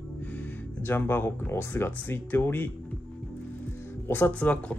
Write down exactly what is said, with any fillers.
ジャンバーホックのオスがついており、お札は固